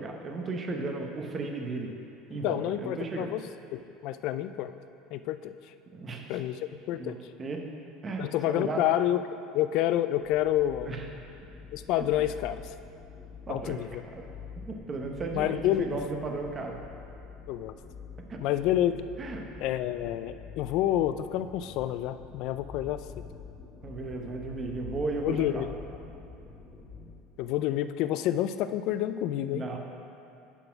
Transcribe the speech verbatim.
Eu não tô enxergando o frame dele. Então, não importa pra você, mas pra mim importa. É importante. Pra mim isso é importante. Eu estou pagando caro e eu, eu quero, eu quero os padrões caros. Alto nível. Pelo menos você é de gosta do padrão caro. Eu gosto. Mas beleza. É, eu vou. Tô ficando com sono já. Amanhã eu vou acordar cedo. Beleza, vai dormir. Eu vou, eu vou dormir. Eu vou dormir porque você não está concordando comigo, hein? Não.